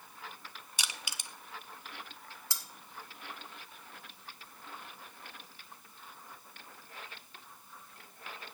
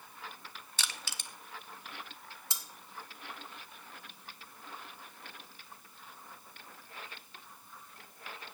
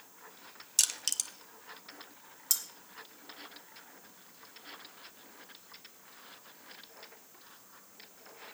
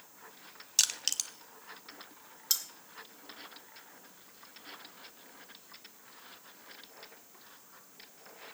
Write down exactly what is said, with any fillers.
(no speech)